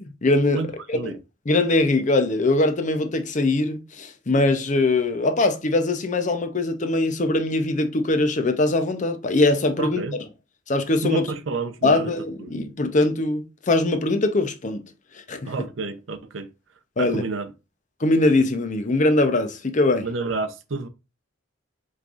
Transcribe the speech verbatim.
Grande, Muito bem. grande, grande Henrique, olha, eu agora também vou ter que sair, mas uh, opá, se tiveres assim mais alguma coisa também sobre a minha vida que tu queiras saber, estás à vontade, pá. E é só Ok. perguntar. Sabes que eu sou uma pessoa Depois falamos mais ocupada então. e, portanto, faz-me uma pergunta que eu respondo. Ok, ok. Está Olha, combinado. combinadíssimo, amigo. Um grande abraço, fica Um bem. grande abraço. Tudo